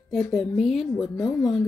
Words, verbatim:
that the man would no longer